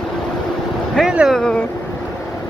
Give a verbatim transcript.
Hello!